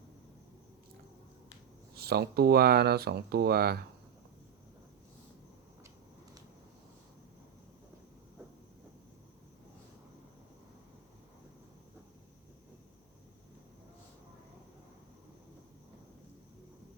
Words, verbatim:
สองตัวนะสองตัว